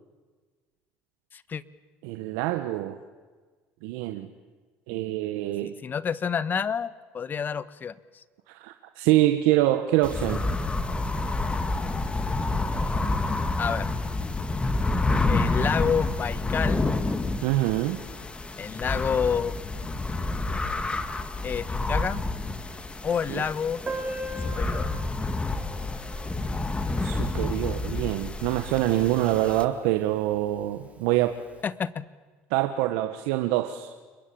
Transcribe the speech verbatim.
Sí. El lago. Bien. Eh, Si no te suena nada, podría dar opciones. Sí, quiero, quiero opciones. A ver. El lago Baikal. Uh-huh. El lago eh, Titicaca o el lago Superior. Superior, bien. No me suena ninguno, la verdad, pero voy a optar por la opción dos.